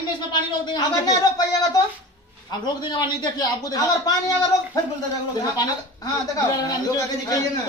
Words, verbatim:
इसमें पानी रोक देंगे। अगर नहीं रोक पाइएगा तो हम रोक देंगे पानी। देखिए आपको अगर पानी अगर रोक फिर बोल देगा पानी। हाँ देखा